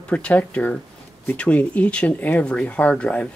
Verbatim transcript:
protector between each and every hard drive